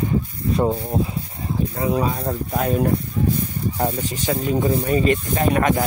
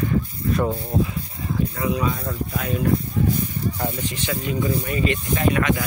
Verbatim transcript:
So ilang araw tayo na, halos isang linggo rin mahigit tayo nakadaan.